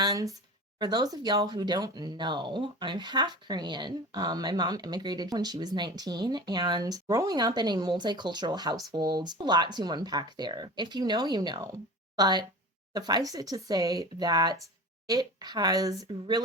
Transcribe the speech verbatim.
And for those of y'all who don't know, I'm half Korean. Um, my mom immigrated when she was nineteen, and growing up in a multicultural household, a lot to unpack there. If you know, you know. But suffice it to say that it has really